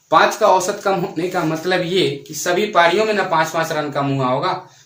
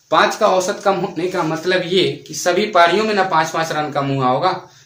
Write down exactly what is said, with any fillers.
पांच का औसत कम होने का मतलब ये कि सभी पारियों में ना पांच पांच रन का मुंगा होगा,